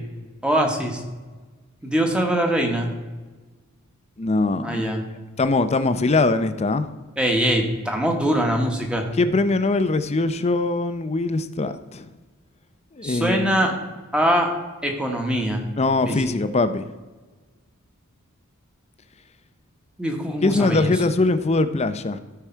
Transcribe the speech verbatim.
Oasis. Dios salva a la reina. No. Ah, ya. Estamos, estamos afilados en esta, ¿eh? Ey, ey, estamos duros en la música. ¿Qué premio Nobel recibió John Willstratt? Eh, Suena a economía. No, física, física papi. ¿Qué es una tarjeta eso? azul en fútbol playa?